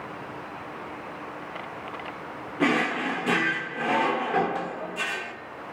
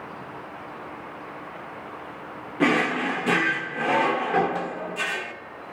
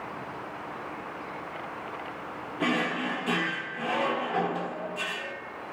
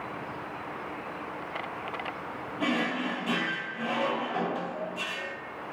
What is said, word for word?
(no speech)